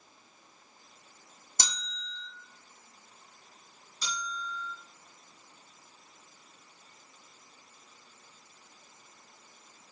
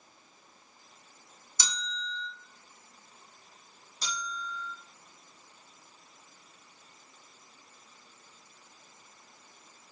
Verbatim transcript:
(no speech)